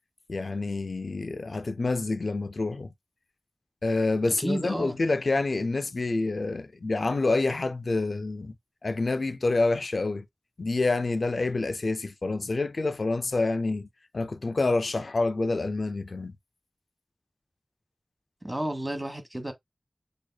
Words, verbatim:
يعني هتتمزج لما تروحوا. آه، بس أنا اكيد زي ما قلت اه. لك يعني الناس بي آه، بيعاملوا أي حد آه، أجنبي بطريقة وحشة قوي. دي يعني ده العيب الأساسي في فرنسا. غير كده فرنسا يعني أنا كنت ممكن أرشحها لك بدل ألمانيا كمان. اه والله الواحد كده